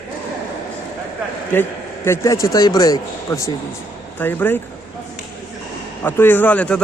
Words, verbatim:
пять пять и тайбрейк. Тайбрейк. А то играли тогда.